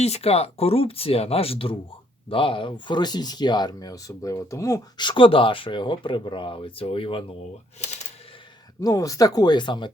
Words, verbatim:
Російська корупція наш друг, да, в російській армії особливо. Тому шкода, що його прибрали, цього Іванова. Ну, з такої саме